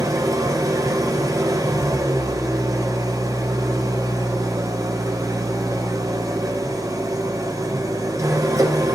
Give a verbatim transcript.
(no speech)